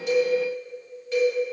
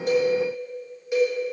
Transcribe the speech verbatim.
(no speech)